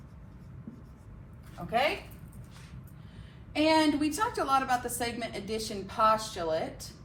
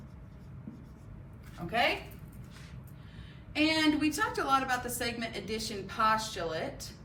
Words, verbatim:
Okay? And we talked a lot about the segment addition postulate.